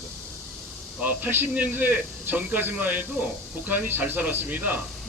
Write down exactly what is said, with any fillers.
아, 팔십 년대 전까지만 해도 북한이 잘 살았습니다.